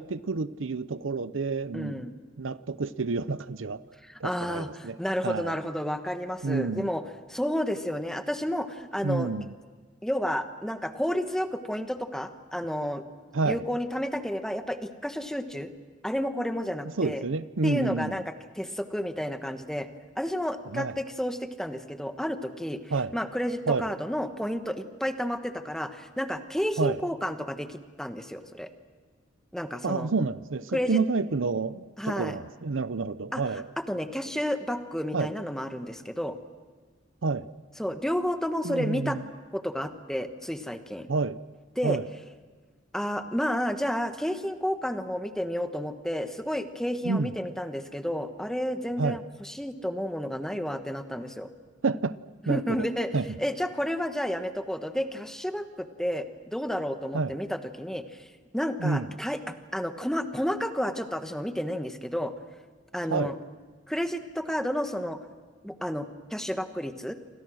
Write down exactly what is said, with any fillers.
ってくるっていうところで、ううん。ん、納得してるような感じは確かにありますああ、ね。なるほど、はい。なるほど、わかります。でうん。も、そうですよね。私も、あうの、ん。要は、なんか効率よくポイントとか、あの、はい。有効に貯めたければ、やっぱり一箇所集中、あれもこれもじゃなくて、そうですよね。うっていうのがなんん。か鉄則みたいな感じで、私も比較はい。的そうしてきたんですけど、ある時、はい。まあ、クレジットはい。カードのポイントいっぱい貯まってたから、なんか景品はい。交換とかできたんですよ、それ。なんかそああ、の、そうなんですね。そっちクレジット、のタイプのとこはい。ろなんですね。なるほど、なるほど。はあ、い。あとね、キャッシュバックみたいなはい。のもあるんですけど、はい。そう、両方ともそれ見たうん。ことがあって、つい最近。はい。はい。で、あ、まあ、じゃあ、景品交換の方を見てみようと思って、すごい景品を見てみうん。たんですけど、あれ、全然はい。欲しいと思うものがないわってなったんですよ。なるほど。で、はい。え、じゃあこれはじゃあやめとこうと。で、キャッシュバックってどうだろうと思っはい。て見たときに、なんか、うん。たい、あ、あの、細、細かくはちょっと私も見てないんですけど、あの、はい。クレジットカードのその、あの、キャッシュバック率